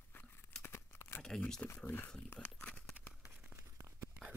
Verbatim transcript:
like I used it briefly, but I